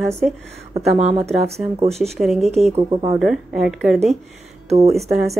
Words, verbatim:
से और तमाम अतराफ से हम कोशिश करेंगे कि ये कोको पाउडर ऐड कर दें। तो इस तरह से